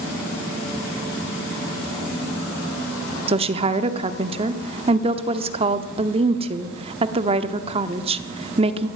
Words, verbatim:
So she hired a carpenter and built what is called a lean-to at the right of her cottage, making